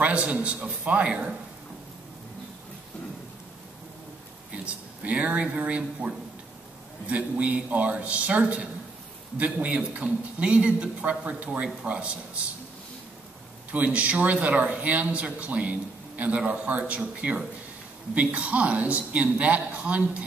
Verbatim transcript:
presence of fire, it's very, very important that we are certain that we have completed the preparatory process to ensure that our hands are clean and that our hearts are pure. Because in that context,